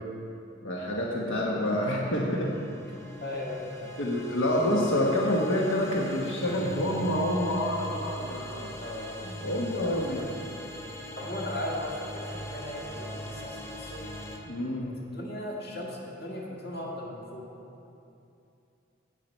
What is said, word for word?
الحاجات انت عارف بقى. ال- لا بص، هو الكاميرا البدائية كده كانت بتشتغل بهم هم هم عموما انا عارف اصلا ان احنا محتاج نعمل فيديو عن الساينس فيكسيون. انت مم. الدنيا الشمس الدنيا كانت لونها اخضر من فوق.